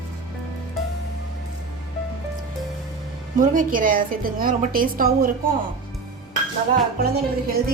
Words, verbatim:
முருங்கைக்கீரை சேர்த்துங்க, ரொம்ப டேஸ்ட்டாகவும் இருக்கும். நல்லா குழந்தைங்களுக்கு ஹெல்தி